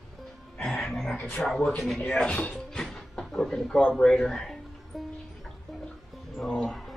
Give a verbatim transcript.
And then I can try working the gas, working the carburetor. You know,